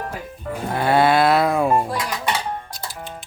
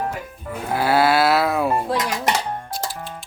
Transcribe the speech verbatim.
ว้าว